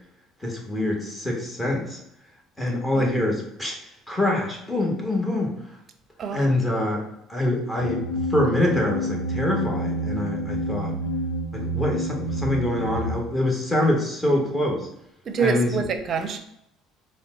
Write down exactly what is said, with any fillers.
this weird sixth sense, and all I hear is psh, crash, boom, boom, boom. Oh. And uh, I, I, for a minute there, I was like terrified, and I, I thought, like, what is some, something going on? It was sounded so close. Did it, was it gunshot?